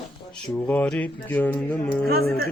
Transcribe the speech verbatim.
Şu garip gönlümü